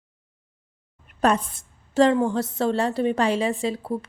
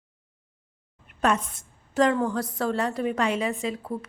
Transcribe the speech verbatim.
Pasteur महोत्सवला तुम्ही पाहिलं असेल खूप